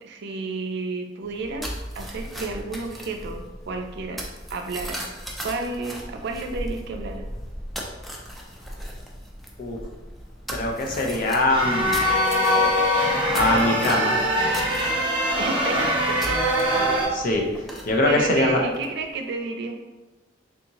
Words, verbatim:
Si pudieras hacer que algún objeto, cualquiera, hablara, ¿cuál, ¿a cuál le pedirías que hablara? Uf, creo que sería a mi cama. Sí, yo creo que sería... ¿Y qué crees que te diría?